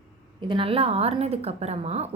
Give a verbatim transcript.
இது நல்லா ஆறுனதுக்கப்புறமா